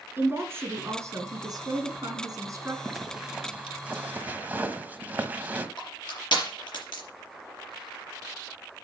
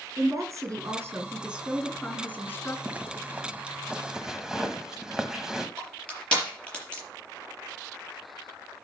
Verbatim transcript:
In that city also he bestowed upon his instructor